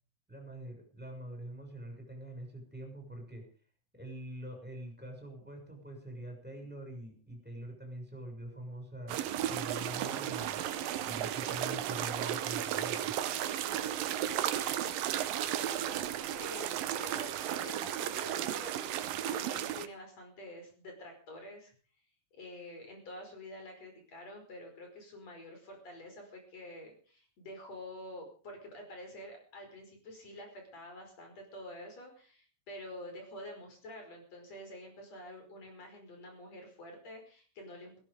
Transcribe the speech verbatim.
la madurez, la madurez emocional que tengas en ese tiempo, porque el, lo- el caso opuesto pues sería Taylor y, y Taylor también se volvió famosa temprana y, y básicamente no era lo que ella quería. Tiene bastantes detractores. Eh, en toda su vida la criticaron, pero creo que su mayor fortaleza fue que dejó, porque al parecer al principio sí le afectaba bastante todo eso, pero dejó de mostrarlo. Entonces ella empezó a dar una imagen de una mujer fuerte que no le